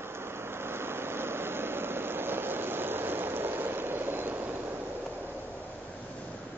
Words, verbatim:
(no speech)